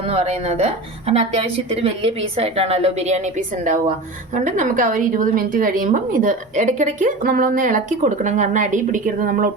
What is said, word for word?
എന്ന് പറയുന്നത്. കാരണം അത്യാവശ്യം ഇത്തിരി വലിയ പീസായിട്ടാണല്ലോ ബിരിയാണി പീസ് ഉണ്ടാവുക. അതുകൊണ്ട് നമുക്ക് ആ ഒരു ഇരുപത് മിനിറ്റ് കഴിയുമ്പം ഇത് ഇടയ്ക്കിടയ്ക്ക് നമ്മളൊന്ന് ഇളക്കി കൊടുക്കണം. കാരണം അടി പിടിക്കരുത്. നമ്മൾ